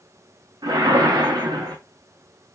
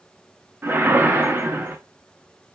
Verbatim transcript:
(no speech)